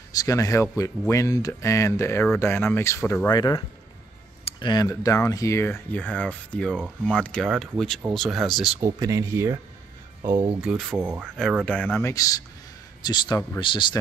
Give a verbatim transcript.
It's going to help with wind and aerodynamics for the rider. And down here you have your mud guard, which also has this opening here, all good for aerodynamics to stop resistance.